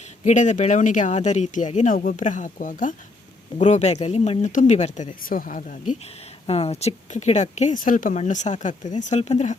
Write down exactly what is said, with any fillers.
ಗಿಡದ ಬೆಳವಣಿಗೆ ಆದ ರೀತಿಯಾಗಿ ನಾವು ಗೊಬ್ಬರ ಹಾಕುವಾಗ ಗ್ರೋ ಬ್ಯಾಗಲ್ಲಿ ಮಣ್ಣು ತುಂಬಿ ಬರ್ತದೆ. ಸೊ ಹಾಗಾಗಿ ಚಿಕ್ಕ ಗಿಡಕ್ಕೆ ಸ್ವಲ್ಪ ಮಣ್ಣು ಸಾಕಾಗ್ತದೆ. ಸ್ವಲ್ಪ ಅಂದರೆ